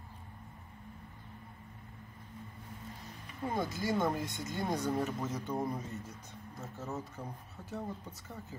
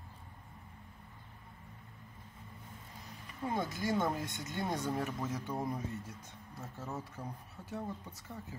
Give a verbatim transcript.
Ну, на длинном, если длинный замер будет, то он увидит. На коротком, хотя вот подскакивает.